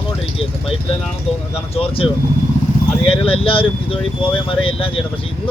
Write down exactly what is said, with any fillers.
Pipe ലൈനാണെന്ന് തോന്നുന്നത്, കാരണം ചോർച്ചയുണ്ട്. അധികാരികളെല്ലാവരും ഇതുവഴി പോവുകയും വരെ എല്ലാം ചെയ്യണം. പക്ഷേ ഇന്ന്